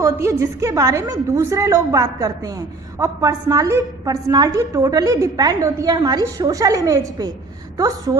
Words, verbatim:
होती है जिसके बारे में दूसरे लोग बात करते हैं, और पर्सनालिटी पर्सनालिटी टोटली डिपेंड होती है हमारी सोशल इमेज पे। तो